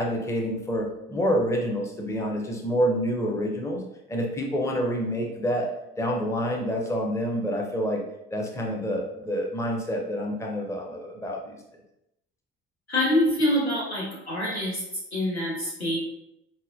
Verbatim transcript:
advocating for more originals, to be honest, just more new originals. And if people want to remake that down the line, that's on them. But I feel like that's kind of the the mindset that I'm kind of uh, about these days. How do you feel about like artists in that space?